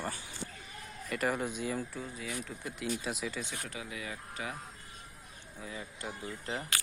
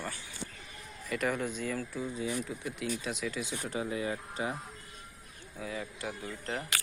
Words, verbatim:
এটা হলো GM two, GM টুতে তিনটা সেট হয়েছে টোটালে, একটা একটা দুইটা